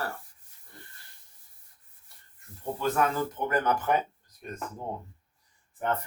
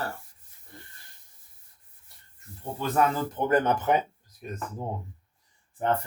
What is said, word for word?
Alors, je vous proposerai un autre problème après, parce que sinon, ça va faire